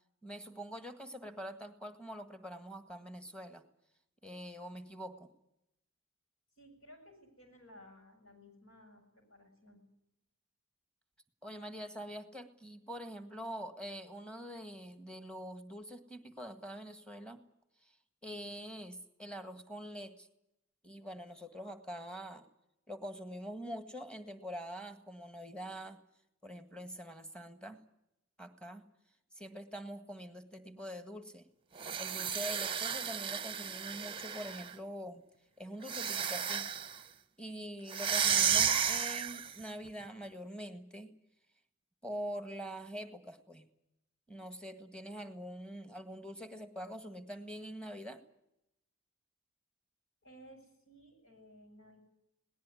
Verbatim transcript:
Me supongo yo que se prepara tal cual como lo preparamos acá en Venezuela, eh, o me equivoco. Sí, creo que sí tiene la, la misma preparación. Oye María, ¿sabías que aquí, por ejemplo, eh, uno de, de los dulces típicos de acá de Venezuela es el arroz con leche? Y bueno, nosotros acá lo consumimos mucho en temporadas como Navidad, por ejemplo, en Semana Santa. Acá siempre estamos comiendo este tipo de dulce. El dulce de lechoso también lo consumimos mucho, por ejemplo, es un dulce típico aquí. Y lo consumimos en Navidad mayormente por las épocas, pues. No sé, ¿tú tienes algún, algún dulce que se pueda consumir también en Navidad? Eh, sí, eh,